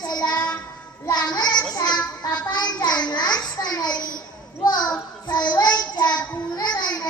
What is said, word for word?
चला रामरक्षा पापांचा नाश करणारी व सर्व इच्छा पूर्ण करणारी